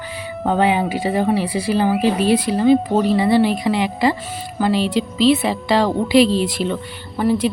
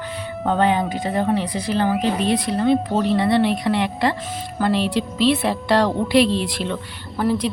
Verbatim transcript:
বাবা এই আংটিটা যখন এসেছিল আমাকে দিয়েছিল, আমি পরি না জানো, এখানে একটা মানে এই যে পিস একটা উঠে গিয়েছিল, মানে যে